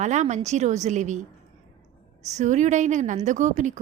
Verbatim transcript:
చాలా మంచి రోజులివి. సూర్యుడైన నందగోపుని